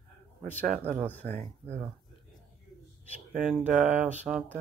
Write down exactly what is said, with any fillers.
What's that little thing? Little spin dial something?